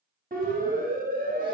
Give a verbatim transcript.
(no speech)